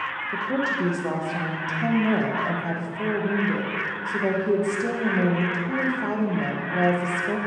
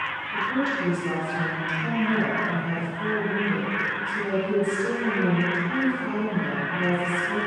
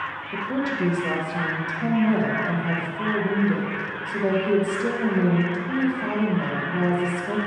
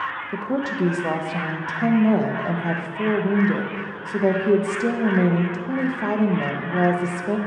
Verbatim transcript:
The Portuguese lost only ten men and had four wounded, so that he had still remaining twenty fighting men, whereas the